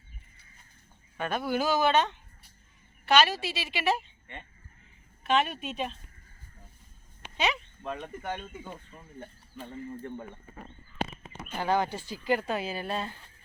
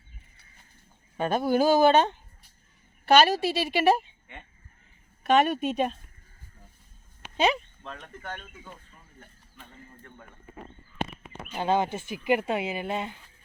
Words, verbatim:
എടാ വീണ് പോവാടാ. കാല് കുത്തിയിട്ട് ഇരിക്കണ്ടേ? കാല് കുത്തിയിട്ടാ? ഏ എടാ മറ്റേ സ്റ്റിക്ക് എടുത്താ മതിയല്ലേ?